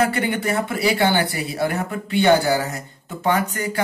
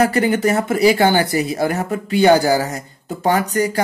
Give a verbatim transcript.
करेंगे तो यहाँ पर एक आना चाहिए और यहाँ पर पी आ जा रहा है, तो पांच से एक